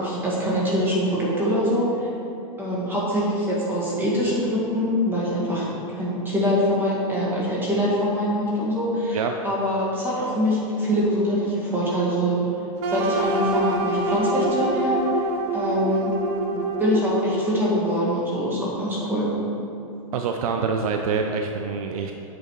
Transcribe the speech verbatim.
Ich esse keine tierischen Produkte oder so. Ähm, hauptsächlich jetzt aus ethischen Gründen, weil ich einfach kein Tierleid vermeiden äh, weil ich halt Tierleid vermeiden möchte und so. Ja. Aber das hat auch für mich viele gesundheitliche Vorteile. So, seit ich angefangen habe, mich pflanzlich zu ernähren, ähm, bin ich auch echt fitter geworden und so. Ist auch ganz cool. Also auf der anderen Seite, ich bin ich